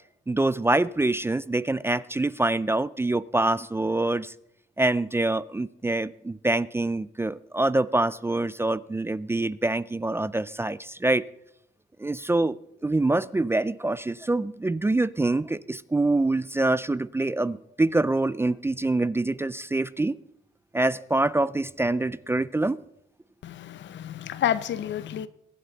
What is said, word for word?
Those vibrations, they can actually find out your passwords and uh, mm, uh, banking uh, other passwords, or uh, be it banking or other sites, right? So we must be very cautious. So do you think schools uh, should play a bigger role in teaching digital safety as part of the standard curriculum? Absolutely.